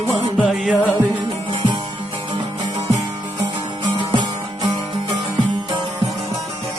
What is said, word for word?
Wanda yari